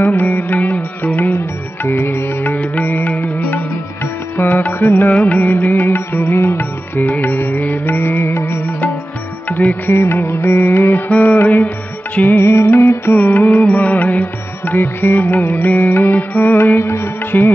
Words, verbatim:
মিলে তুমি কেলে, পাখ না মিলে তুমি কেলে, দেখে মনে হয় চিনি তোমায়, দেখে মনে হয় চিনি।